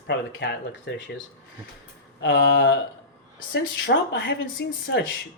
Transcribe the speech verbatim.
Probably the cat, like there she is. Uh, since Trump, I haven't seen such